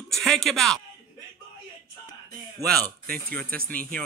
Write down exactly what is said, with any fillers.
Take him out! Well, thanks to your Destiny Hero